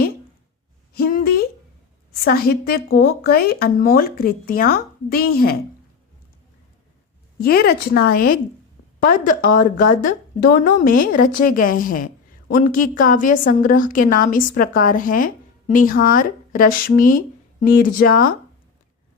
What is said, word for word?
हिंदी साहित्य को कई अनमोल कृतियाँ दी हैं। ये रचनाएं पद और गद दोनों में रचे गए हैं। उनकी काव्य संग्रह के नाम इस प्रकार हैं: निहार, रश्मि, नीरजा,